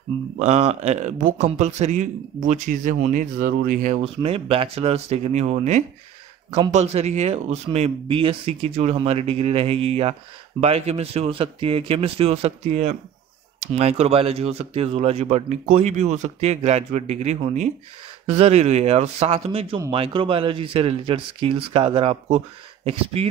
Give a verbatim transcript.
वो कंपलसरी वो चीज़ें होनी ज़रूरी है, उसमें बैचलर्स डिग्री होने कंपलसरी है, उसमें बीएससी की जो हमारी डिग्री रहेगी या बायोकेमिस्ट्री हो सकती है, केमिस्ट्री हो सकती है, माइक्रोबायोलॉजी हो सकती है, जूलॉजी, बॉटनी, कोई भी हो सकती है, ग्रेजुएट डिग्री होनी ज़रूरी है। और साथ में जो माइक्रोबायोलॉजी से रिलेटेड स्किल्स का अगर आपको एक्सपीरियंस